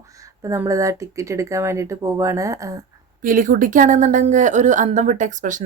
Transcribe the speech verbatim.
അപ്പോൾ നമ്മളിതാ ടിക്കറ്റ് എടുക്കാൻ വേണ്ടിയിട്ട് പോവാണ്. പീലിക്കുട്ടിക്കാണെന്നുണ്ടെങ്കിൽ ഒരു അന്തം വിട്ട എക്സ്പ്രഷൻ